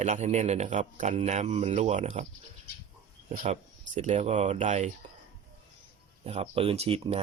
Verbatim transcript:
รัดให้แน่นเลยนะครับกันน้ำมันรั่วนะครับนะครับเสร็จแล้วก็ได้นะครับปืนฉีดน้ำ